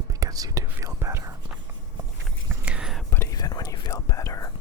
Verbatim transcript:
because you do feel better. But even when you feel better,